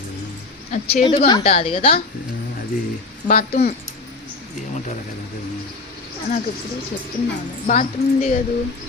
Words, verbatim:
అది చేదుగా ఉంటుంది కదా, అది బాత్రూమ్ ఏమంటారు కదా, నాకు ఇప్పుడు చెప్తున్నాను బాత్రూమ్ ఉంది కదా.